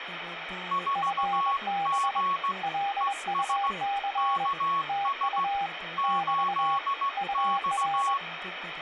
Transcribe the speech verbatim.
They will die as Baikumus or Jedha sees fit, if at all, replied the young ruler, with emphasis and dignity.